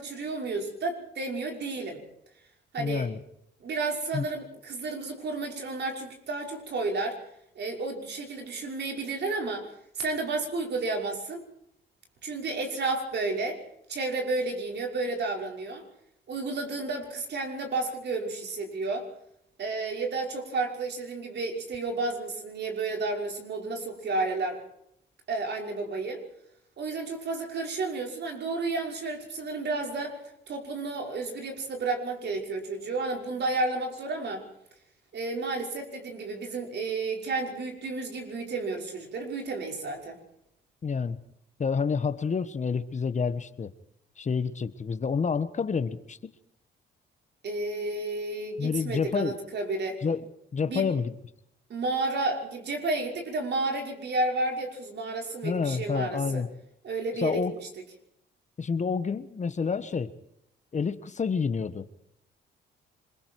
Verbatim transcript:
kaçırıyor muyuz da demiyor değilim. Hani yani. Biraz sanırım kızlarımızı korumak için, onlar çünkü daha çok toylar. E, o şekilde düşünmeyebilirler ama sen de baskı uygulayamazsın. Çünkü etraf böyle, çevre böyle giyiniyor, böyle davranıyor. Uyguladığında kız kendine baskı görmüş hissediyor. Ee, ya da çok farklı, işte dediğim gibi, işte yobaz mısın, niye böyle davranıyorsun moduna sokuyor aileler e, anne babayı. O yüzden çok fazla karışamıyorsun. Hani doğruyu yanlış öğretip sanırım biraz da toplumun o özgür yapısına bırakmak gerekiyor çocuğu. Hani bunu da ayarlamak zor ama e, maalesef dediğim gibi bizim e, kendi büyüttüğümüz gibi büyütemiyoruz çocukları. Büyütemeyiz zaten. Yani. Ya hani hatırlıyor musun, Elif bize gelmişti. Şeye gidecektik biz de. Onunla Anıtkabir'e mi gitmiştik? Ee, Nereye? gitmedik Cephay, Anıtkabir'e. Ce, Cepha'ya mı Bir gitmiştik? mağara, Cepha'ya gittik. Bir de mağara gibi bir yer vardı ya, Tuz mağarası mıydı, bir Ha, şey ha, mağarası. aynen. Öyle bir Mesela yere o gitmiştik. şimdi o gün mesela şey Elif kısa giyiniyordu.